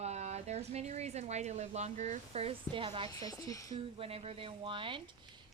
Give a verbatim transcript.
Uh, there's many reasons why they live longer. First, they have access to food whenever they want.